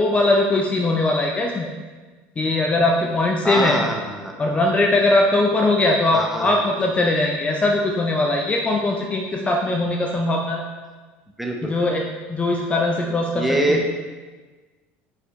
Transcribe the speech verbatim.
वो वाला भी कोई सीन होने वाला है क्या इसमें कि अगर आपके पॉइंट सेम है और रन रेट अगर आपका ऊपर हो गया तो आप आप मतलब चले जाएंगे, ऐसा भी कुछ होने वाला है? ये कौन कौन सी टीम के साथ में होने का संभावना है बिल्कुल जो जो इस कारण से क्रॉस कर सकते हैं?